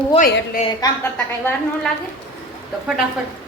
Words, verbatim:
હોય એટલે કામ કરતાં કાંઈ વાર ન લાગે તો ફટાફટ